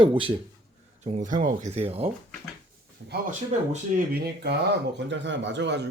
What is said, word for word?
칠백오십 정도 사용하고 계세요. 파워가 칠백오십이니까 뭐 권장사양 맞아가지고